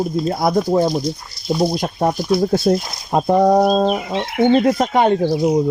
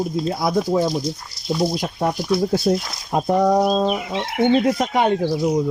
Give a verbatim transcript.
दिली आदत वयामध्ये. तर बघू शकता आता त्याचं कसं आहे, आता उमेदीचा काळ आहे त्याचा जवळजवळ.